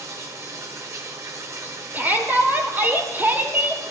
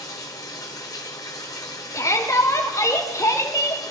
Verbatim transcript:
ten dollars? Are you kidding me?